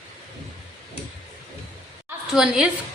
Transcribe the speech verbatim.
Last one is